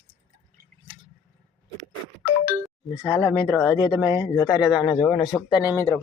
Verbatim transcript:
સાલા મિત્રો હજી તમે જોતા રહેતા અને જોવાનું શકતા નહીં મિત્રો,